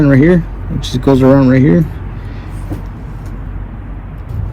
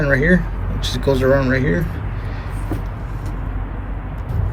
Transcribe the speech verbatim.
right here, it just goes around right here.